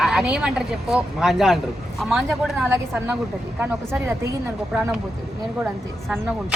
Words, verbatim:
ఏమంటారు చెప్పు? మాంజా అంటారు. ఆ మాంజా కూడా నా అలాగే సన్నగా ఉంటుంది, కానీ ఒకసారి ఇలా తెగింది అనుకో ప్రాణం పోతుంది. నేను కూడా అంతే సన్నగా ఉంటాను.